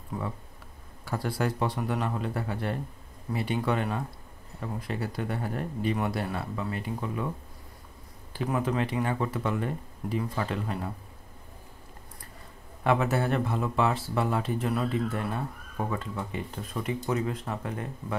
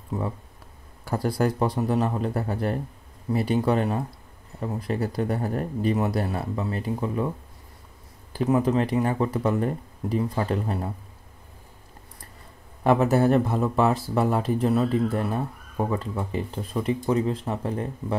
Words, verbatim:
বা খাঁচার সাইজ পছন্দ না হলে দেখা যায় মেটিং করে না, এবং সেক্ষেত্রে দেখা যায় ডিমও দেয় না, বা মেটিং করলেও ঠিকমতো মেটিং না করতে পারলে ডিম ফাটেল হয় না। আবার দেখা যায় ভালো পার্টস বা লাঠির জন্য ডিম দেয় না কোকাটেল পাখি। তো সঠিক পরিবেশ না পেলে বা